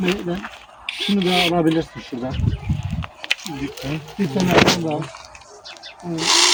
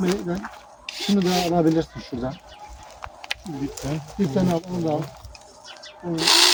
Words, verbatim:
Ben şunu da alabilirsin şuradan. Lütfen. Bir tane daha.